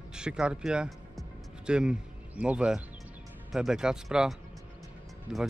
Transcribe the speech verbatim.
Trzy karpie, w tym nowe P B Kacpra